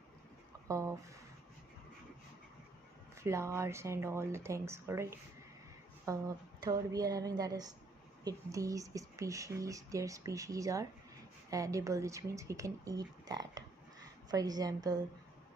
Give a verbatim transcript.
of flowers and all the things. Alright, uh, third we are having that is it these species, their species are edible, which means we can eat that. For example,